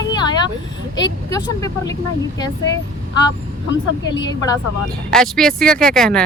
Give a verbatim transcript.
नहीं आया। एक क्वेश्चन पेपर लिखना ये कैसे, आप हम सब के लिए एक बड़ा सवाल है। एच पी एस सी का क्या कहना है?